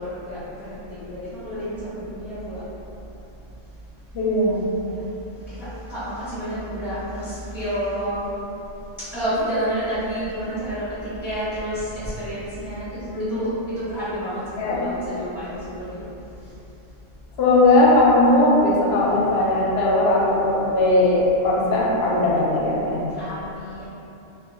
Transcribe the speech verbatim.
bergerak berhenti, jadi kan mulai sama dunia buat iya kak makasih banyak udah nge-spill uh, perjalanan tadi, gimana cara dapet tiket, terus experience-nya, itu itu berharga banget sih kalau bisa nyumpain semuanya. Semoga kamu bisa kalau misalnya tahu aku sampai konser kamu datang lagi.